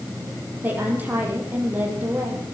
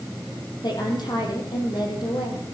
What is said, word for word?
They untied it and led it away.